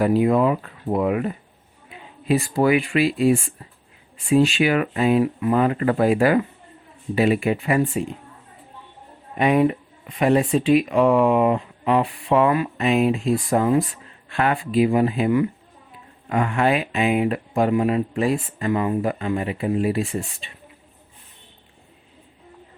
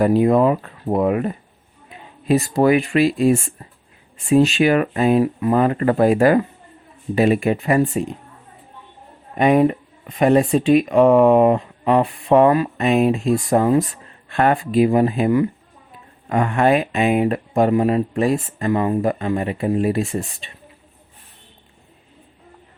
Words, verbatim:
the New York World. His poetry is sincere and marked by the delicate fancy and felicity of, of form, and his songs have given him a high and permanent place among the American lyricists.